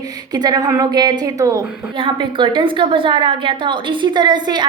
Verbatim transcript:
की तरफ हम लोग गए थे तो यहाँ पे कर्टन्स का बाजार आ गया था और इसी तरह से